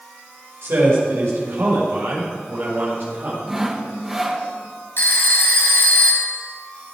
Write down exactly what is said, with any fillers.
says it is to call it by when I want it to come.